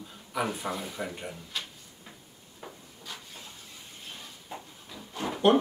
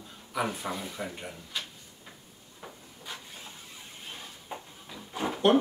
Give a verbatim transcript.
anfangen könnten. Und